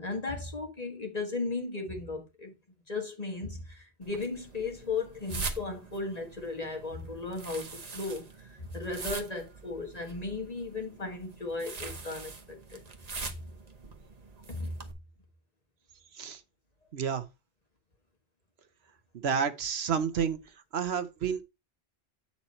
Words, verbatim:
And that's okay. It doesn't mean giving up, it just means giving space for things to unfold naturally. I want to learn how to flow rather than force, and maybe even find joy in the unexpected. Yeah, that's something I have been